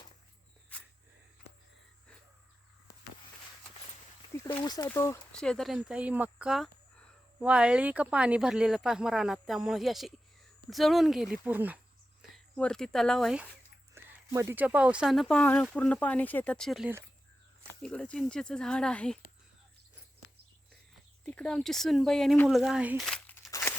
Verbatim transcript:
तिकडे ऊस आहे तो शेजाऱ्यांचाही मक्का वाळली का पाणी भरलेलं पा रानात, त्यामुळे ही अशी जळून गेली पूर्ण. वरती तलाव आहे, मधीच्या पावसानं पा पूर्ण पाणी शेतात शिरलेलं. इकडं चिंचेचं झाड आहे, तिकडं आमची सुनबाई आणि मुलगा आहे.